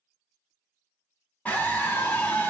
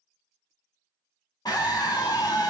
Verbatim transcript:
(no speech)